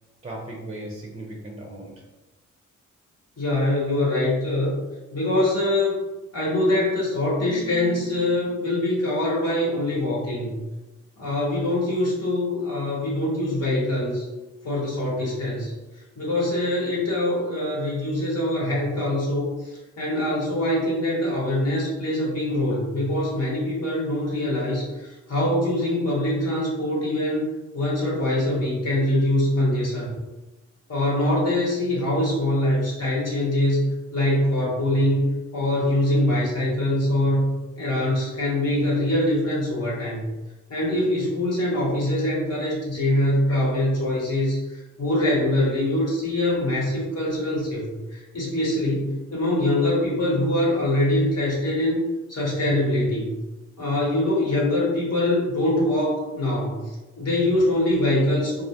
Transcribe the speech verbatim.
traffic by a significant amount. Yeah, you are right. Uh, because uh, I know that the short distance uh, will be covered by only walking. Uh, we don't use to uh, we don't use vehicles for the short distance because uh, it uh, uh, reduces our health also, and also I think that the awareness plays a big role because many people don't realize how choosing public transport even once or twice a week can reduce congestion, or nor they see how small lifestyle changes like carpooling or using bicycles or errands can make a real difference over time. And if schools and offices encouraged greener travel choices more regularly, we would see a massive cultural shift, especially among younger people who are already interested in sustainability. Uh, you know, younger people don't walk now. They use only vehicles